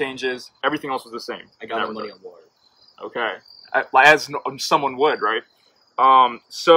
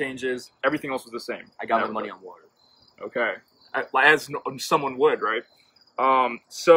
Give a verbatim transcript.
changes. Everything else was the same. I got my money on water. Okay, as someone would, right? Um, so.